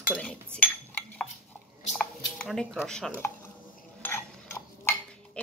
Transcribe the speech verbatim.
করে নিচ্ছি, অনেক রসালো।